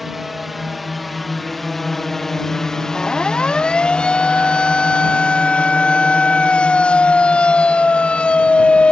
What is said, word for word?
(no speech)